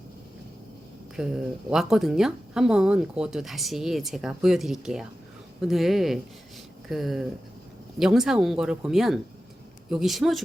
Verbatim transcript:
그 왔거든요. 한번 그것도 다시 제가 보여드릴게요. 오늘 그 영상 온 거를 보면 여기 심어줄